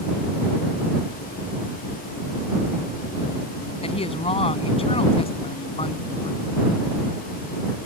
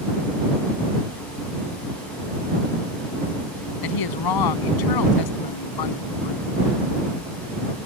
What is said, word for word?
That he is wrong. Eternal testimony.